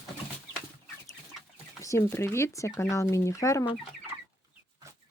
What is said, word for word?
Всім привіт! Це канал Міні-Ферма.